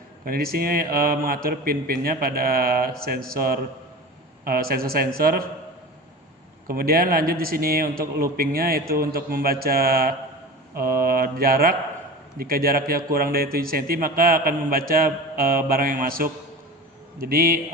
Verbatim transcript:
Kemudian di sini uh, mengatur pin-pinnya pada sensor uh, sensor-sensor. Kemudian lanjut di sini untuk loopingnya, itu untuk membaca uh, jarak. Jika jaraknya kurang dari tujuh sentimeter maka akan membaca uh, barang yang masuk. Jadi